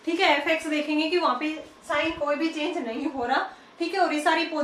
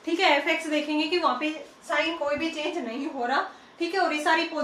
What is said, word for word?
ठीक है, F x देखेंगे कि वहां पे साइन कोई भी चेंज नहीं हो रहा। ठीक है, और ये सारी